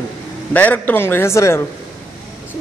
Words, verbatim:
Direct Mangaluru. ಹೆಸರು ಯಾರು?